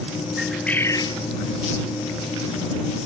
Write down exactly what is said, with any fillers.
(no speech)